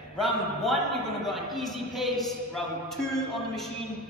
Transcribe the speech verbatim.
Round one, you're going to go at an easy pace. Round two on the machine,